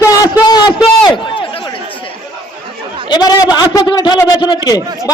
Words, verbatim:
আস্তে আস্তে এবারে আস্তে আস্তে করে ঢালো পেছনের দিকে।